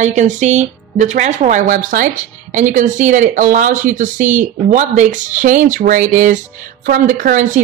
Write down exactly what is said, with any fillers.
You can see the TransferWise website, and you can see that it allows you to see what the exchange rate is from the currency